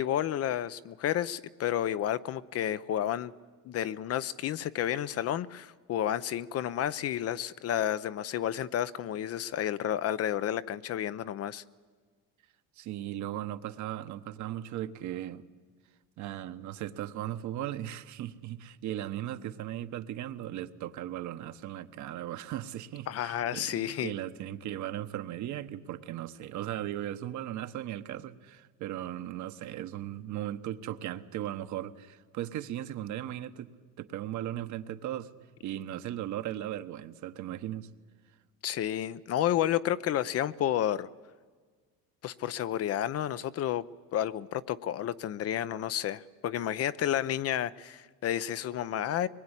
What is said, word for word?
voleibol a las mujeres, pero igual como que jugaban de unas quince que había en el salón, jugaban cinco nomás y las, las demás igual sentadas como dices ahí alre- alrededor de la cancha viendo nomás. Sí, y luego no pasaba, no pasaba mucho de que, ah, no sé, estás jugando fútbol y, y las mismas que están ahí platicando les toca el balonazo en la cara o algo así Ah, y, y sí. las tienen que llevar a enfermería que porque no sé, o sea, digo, es un balonazo ni al caso, pero no sé, es un momento choqueante o a lo mejor, pues que sí, en secundaria imagínate, te pega un balón enfrente de todos y no es el dolor, es la vergüenza, ¿te imaginas? Sí, no, igual yo creo que lo hacían por, pues por seguridad, ¿no? Nosotros algún protocolo tendrían o no sé. Porque imagínate la niña le dice a su mamá, ay,